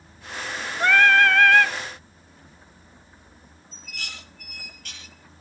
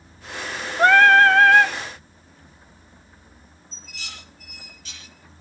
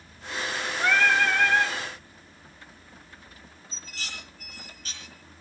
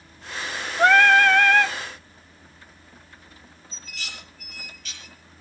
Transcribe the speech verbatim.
(no speech)